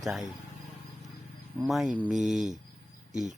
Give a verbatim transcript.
ใจไม่มีอีก